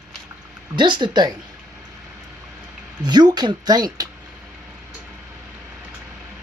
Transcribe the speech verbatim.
this the thing. You can think